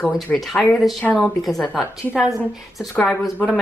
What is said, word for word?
going to retire this channel because I thought two thousand subscribers, what am I